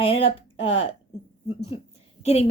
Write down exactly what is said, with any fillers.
I ended up uh, getting